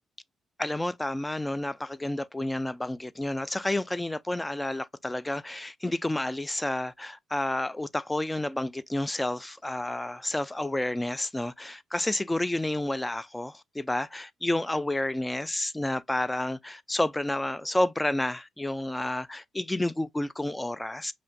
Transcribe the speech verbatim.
Alam mo tama 'no, napakaganda po niyang nabanggit niyo 'no, at saka yung kanina po naalala ko talagang hindi ko maalis sa, ah, utak ko yung nabanggit niyong self, ah, self-awareness 'no. Kasi siguro yun na yung wala ako, 'di ba? Yung awareness na parang sobra na sobra na yung, ah, iginugugol kong oras.